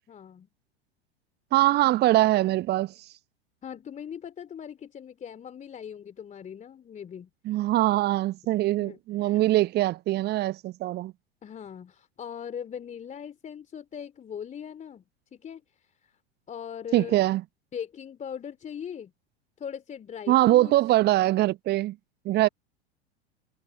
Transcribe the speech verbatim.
हाँ। हाँ हाँ, पड़ा है मेरे पास। हाँ, तुम्हें नहीं पता तुम्हारी किचन में क्या है? मम्मी लाई होंगी तुम्हारी ना, मे बी। हाँ सही। मम्मी लेके आती है ना ऐसा सारा। हाँ। और वनीला एसेंस होता है एक, वो ले आना। ठीक है। और ठीक है। बेकिंग पाउडर चाहिए। थोड़े से ड्राई हाँ वो तो फ्रूट्स। पड़ा है घर पे।